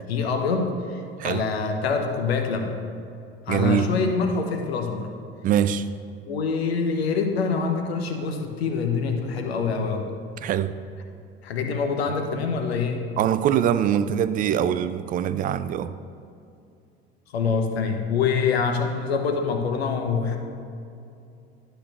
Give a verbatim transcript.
دقيق ابيض، حلو. على ثلاث كوبايات لبن، على جميل. شويه ملح وفلفل اسمر. ماشي. ويا ريت بقى لو عندك رشه جوز الطيب، الدنيا تبقى حلوه قوي قوي قوي. حلو. الحاجات دي موجوده عندك تمام ولا ايه؟ اه، انا كل ده من المنتجات دي او المكونات دي عندي، اه. خلاص تمام. وعشان نظبط المكرونه